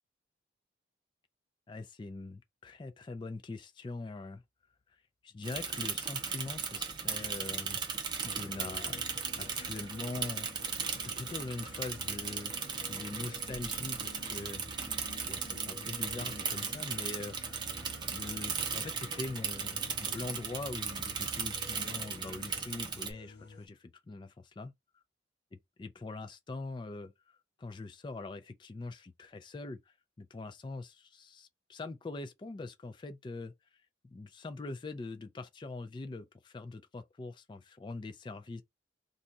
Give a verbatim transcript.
Ah, c'est une très, très bonne question, heu, je dirais que le sentiment ce serait, heu, de la actuellement, je suis plutôt dans une phase de de nostalgie parce que bon, ça fait un peu bizarre dit comme ça, mais, heu, le en fait, c'était mon l'endroit où j'étais étudiant, bah, au lycée, collège, enfin, tu vois, j'ai fait toute mon enfance là et et pour l'instant, heu, quand je sors alors effectivement, je suis très seul, mais pour l'instant, ç ça me correspond parce qu'en fait, heu, le simple fait de de partir en ville pour faire deux trois courses, enfin, f rendre des services